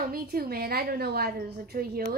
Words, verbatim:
Me too, man. I don't know why there's a tree here.